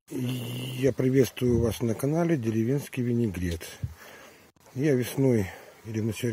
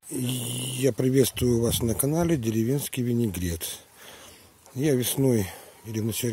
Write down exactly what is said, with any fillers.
Я приветствую вас на канале Деревенский винегрет. Я весной или в начале